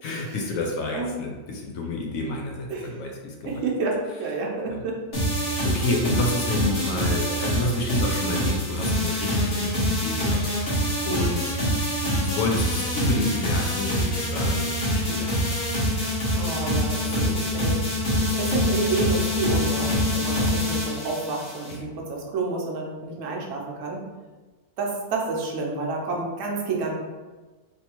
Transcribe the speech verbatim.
Siehst du, das war jetzt 'ne bisschen dumme Idee meinerseits, weil du weißt, wie's gemeint ist. Ja, ja, ja. Ähm, okay, was ist denn mal also, du hast bestimmt auch schon mal erlebt, du hast 'ne richtig gute Idee gehabt und wolltest es unbedingt merken und es war Oh, das sind so Ideen, die aufwacht und irgendwie kurz aufs Klo muss und dann nicht mehr einschlafen kann. Das das ist schlimm, weil da kommen ganz gigan